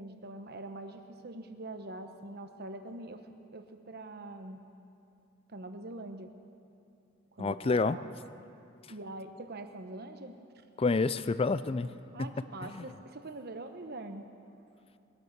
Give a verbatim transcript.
Então era mais difícil a gente viajar, assim. Na Austrália também, eu fui, eu fui pra, pra Nova Zelândia. Ó, oh, que legal. E aí, você conhece Nova Zelândia? Conheço, fui pra lá também. Ah, que massa. Você foi no verão ou no inverno?